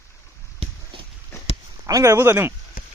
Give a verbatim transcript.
Alang gak butuh nih.